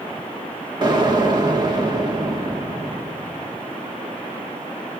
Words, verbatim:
(no speech)